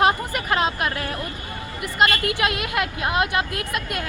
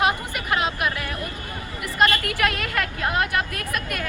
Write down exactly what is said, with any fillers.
हाथों से खराब कर रहे हैं, जिसका नतीजा ये है कि आज आप देख सकते हैं